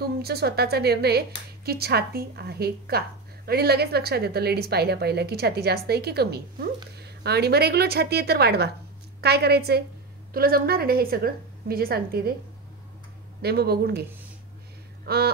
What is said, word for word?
तुमचा स्वतःचा निर्णय की छाती आहे का, आणि लगेच लक्षात येतं लेडीज पाहिल्या पाहिल्या की छाती जास्त आहे की कमी. आणि मग रेग्युलर छाती आहे तर वाढवा. काय करायचंय, तुला जमणार आहे ना हे सगळं मी जे सांगते ते, नाही मग बघून घे.